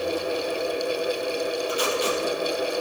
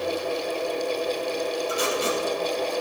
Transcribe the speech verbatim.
(no speech)